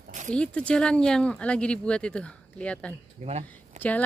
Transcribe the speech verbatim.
Itu jalan yang lagi dibuat itu, kelihatan. Di mana? Jalan